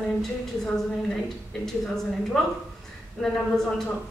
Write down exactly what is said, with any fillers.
two thousand eight, in two thousand twelve, and the numbers on top